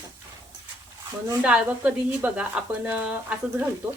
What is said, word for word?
म्हणून डाळ बघ कधीही बघा आपण असंच घालतो.